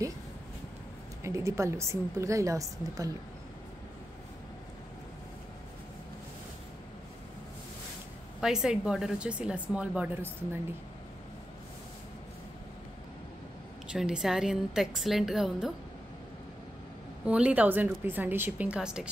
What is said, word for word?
And ఇది పళ్ళు, సింపుల్గా ఇలా వస్తుంది పళ్ళు. పై సైడ్ బార్డర్ వచ్చేసి ఇలా స్మాల్ బార్డర్ వస్తుందండి. చూడండి శారీ ఎంత ఎక్సలెంట్గా ఉందో. ఓన్లీ థౌజండ్ రూపీస్ అండి, షిప్పింగ్ కాస్ట్ ఎక్స్ట్రా.